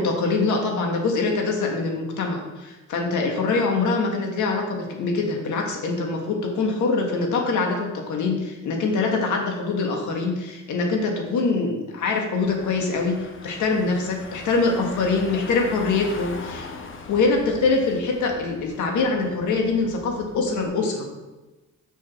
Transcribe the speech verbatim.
والتقاليد لأ طبعًا، ده جزء لا يتجزأ من المجتمع، فأنت الحرية عمرها ما كانت ليها علاقة بك بكده، بالعكس أنت المفروض تكون حُر في نطاق العادات والتقاليد، إنك أنت لا تتعدى حدود الآخرين، إنك أنت تكون عارف حدودك كويس أوي، تحترم نَفْسك، تحترم الآخرين، محترم حريتهم، وهنا بتختلف الحتّة ال التعبير عن الحرية دي من ثقافة أسرة لأسرة.